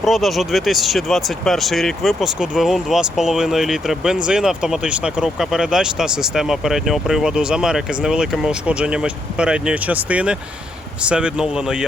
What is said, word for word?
Продажу дві тисячі двадцять перший рік випуску, двигун два з половиною літри бензин, автоматична коробка передач та система переднього приводу з Америки з невеликими ушкодженнями передньої частини. Все відновлено є.